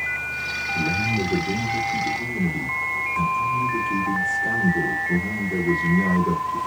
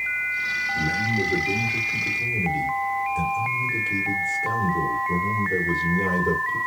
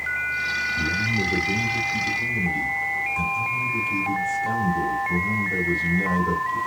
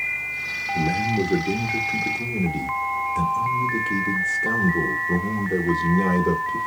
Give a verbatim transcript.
When they began to the community, an uneducated scoundrel for whom there was neither